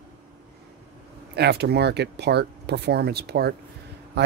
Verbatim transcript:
aftermarket part, performance part.